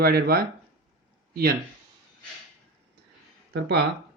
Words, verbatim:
Divided by n. तर पहा